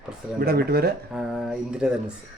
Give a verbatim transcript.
president Indira ധനുസ്